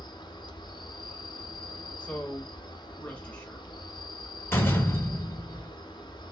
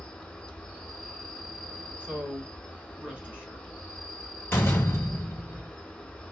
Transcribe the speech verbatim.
So, rest assured.